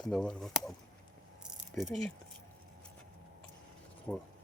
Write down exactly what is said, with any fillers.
de var bak. Bir içinde. O.